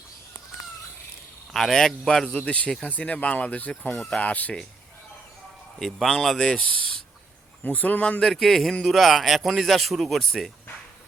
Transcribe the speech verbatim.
আর একবার যদি শেখ হাসিনা বাংলাদেশের ক্ষমতা আসে, এই বাংলাদেশ মুসলমানদেরকে হিন্দুরা এখনই যা শুরু করছে,